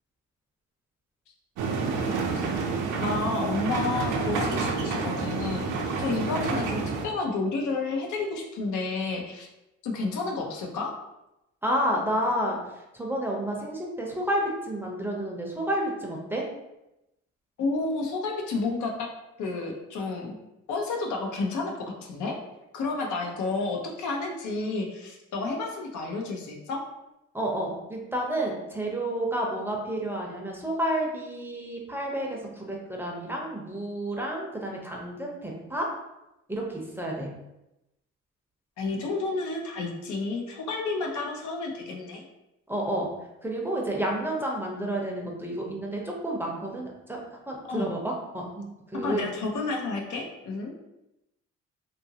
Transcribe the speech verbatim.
아, 엄마가 옷을 시키시거든. 저 이번에는 좀 특별한 요리를 해드리고 싶은데 좀 괜찮은 거 없을까? 아, 나 저번에 엄마 생신 때 소갈비찜 만들어줬는데 소갈비찜 어때? 오, 소갈비찜 뭔가 딱 그 좀 뻔세도 나고 괜찮을 것 같은데? 그러면 나 이거 어떻게 하는지 너가 해봤으니까 알려줄 수 있어? 어, 어. 일단은 재료가 뭐가 필요하냐면 소갈비 팔백에서 구백 그램이랑 무랑 그다음에 당근, 대파 이렇게 있어야 돼. 아, 이 정도는 다 있지. 소갈비만 따로 사오면 되겠네. 어, 어. 그리고 이제 양념장 만들어야 되는 것도 이거 있는데 조금 많거든. 자, 한번 어, 들어봐봐. 어, 잠깐 그, 내가 적으면서 할게. 음.